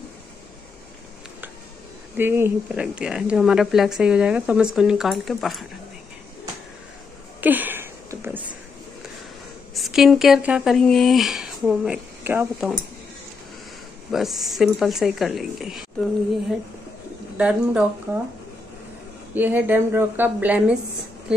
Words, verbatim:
यहीं पे रख दिया है। जब हमारा प्लग सही हो जाएगा तो हम इसको निकाल के बाहर रख देंगे। ओके, तो बस स्किन केयर क्या करेंगे वो मैं क्या बताऊँ, बस सिंपल से ही कर लेंगे। तो ये है डर्म डॉग का, ये है डर्म डॉग का ब्लेमिश